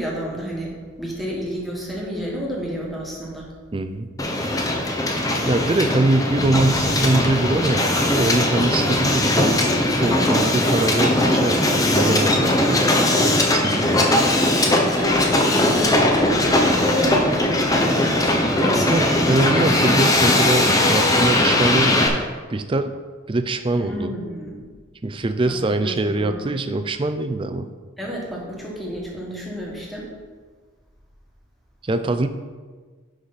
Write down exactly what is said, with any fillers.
bir adamdı. Hani Bihter'e ilgi gösteremeyeceğini o da biliyordu aslında. Hı hı. Ya direkt hani bir roman sence göre ama onu konuştuk. Çok kararlı. Bihter bir de pişman oldu. Şimdi Firdevs de aynı şeyleri yaptığı için o pişman değildi ama. Evet bak bu çok ilginç. Bunu düşünmemiştim. Yani tadın